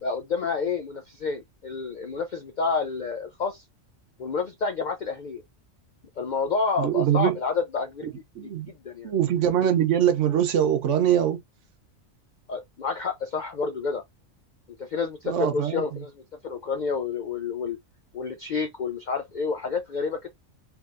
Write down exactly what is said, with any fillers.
بقى قدامها ايه منافسين، المنافس بتاع الخاص والمنافس بتاع الجامعات الاهليه، فالموضوع بقى صعب، العدد بقى كبير جدا يعني. وفي كمان اللي جاي لك من روسيا واوكرانيا و... معاك حق صح برضو جدع، انت في ناس بتسافر آه روسيا وفي ناس بتسافر اوكرانيا والتشيك والمش عارف ايه وحاجات غريبه كده.